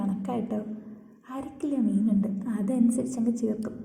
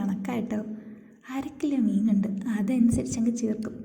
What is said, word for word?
കണക്കായിട്ടോ. അര കിലോ മീനുണ്ട്, അതനുസരിച്ച് അങ്ങ് ചേർത്തു.